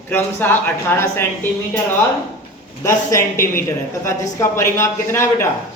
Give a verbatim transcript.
क्रमशः अठारह सेंटीमीटर और दस सेंटीमीटर है तथा जिसका परिमाप कितना है बेटा